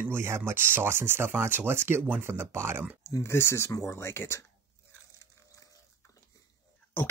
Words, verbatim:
Didn't really have much sauce and stuff on it, so let's get one from the bottom. This is more like it.